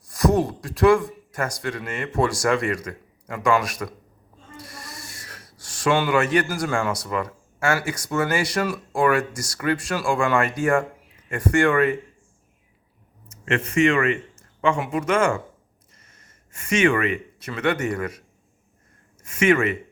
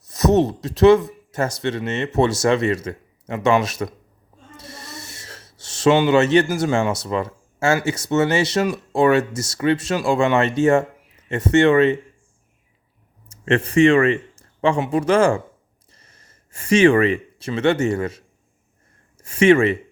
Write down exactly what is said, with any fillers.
full bütöv təsvirini polisə verdi. Yəni danışdı. Sonra yeddinci mənası var. An explanation or a description of an idea, a theory, a theory. Baxın burada theory kimi də deyilir. Theory